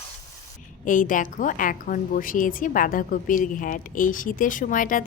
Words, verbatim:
এই দেখো এখন বসিয়েছি বাঁধাকপির ঘ্যাট। এই শীতের সময়টা